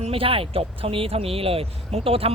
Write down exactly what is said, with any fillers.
ไม่ใช่จบเท่านี้เท่านี้เลยมึงโตทำ